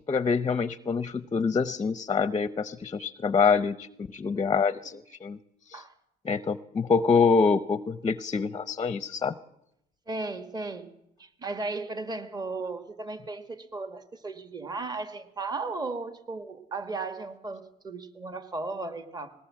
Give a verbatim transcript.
para ver realmente planos futuros assim, sabe? Aí eu penso em questão de trabalho, tipo, de lugares, enfim. É, então, um pouco, um pouco reflexivo em relação a isso, sabe? Sei, sei. Mas aí, por exemplo, você também pensa, tipo, nas questões de viagem e tal? Ou, tipo, a viagem é um plano futuro, tipo, morar fora e tal?